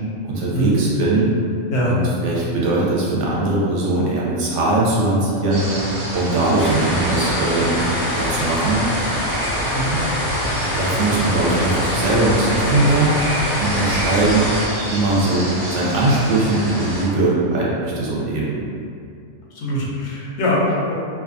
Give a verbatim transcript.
unterwegs bin Ja. und vielleicht bedeutet das für 'ne andere Person eher mit Zahlen zu hantieren, um dadurch dann irgendwas, ähm, ja, zu machen. Dafür muss man, glaube ich, einfach selber 'n bisschen gucken und entscheiden, wie man so seinen Ansprüchen Genüge halten möchte so im Leben. Absolut. Ja.